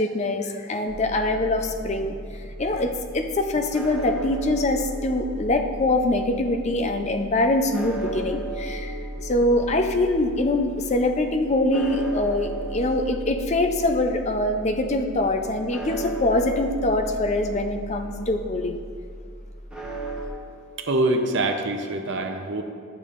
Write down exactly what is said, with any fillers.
sweetness and the arrival of spring. You know, it's it's a festival that teaches us to let go of negativity and embrace new beginning. So I feel, you know, celebrating Holi, uh, you know, it, it fades our uh, negative thoughts and it gives a positive thoughts for us when it comes to Holi. Oh, exactly, Smita. And